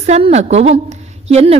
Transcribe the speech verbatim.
செம்ம கோவம். என்ன